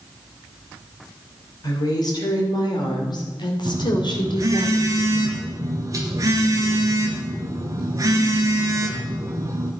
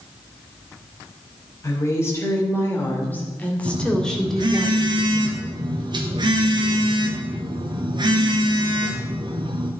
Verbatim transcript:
I raised her in my arms, and still she did not move.